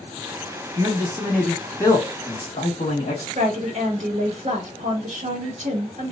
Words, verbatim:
Your disseminated filth and stifling excreta. Raggedy Andy lay flat upon the shiny chins and